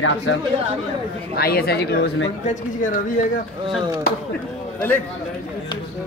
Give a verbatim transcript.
आप सब आइए सर जी क्लोज में।